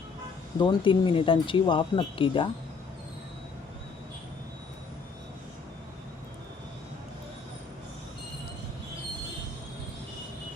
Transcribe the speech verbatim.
दोन तीन मिनिटांची वाफ नक्की द्या.